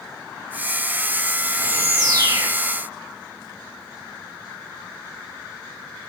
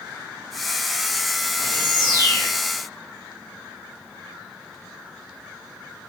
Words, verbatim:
(no speech)